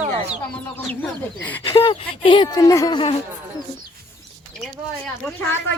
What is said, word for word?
इतना